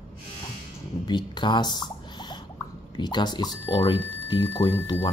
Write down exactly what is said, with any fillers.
because because it's already going to one